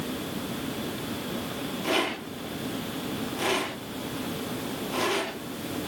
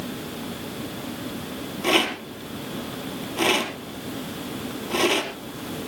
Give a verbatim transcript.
(no speech)